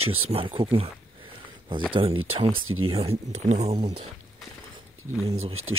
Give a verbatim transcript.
Tschüss, mal gucken, was ich dann in die Tanks, die die hier hinten drin haben und die so richtig